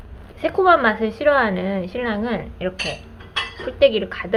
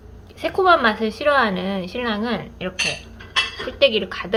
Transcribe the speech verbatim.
새콤한 맛을 싫어하는 신랑은 이렇게 풀떼기를 가득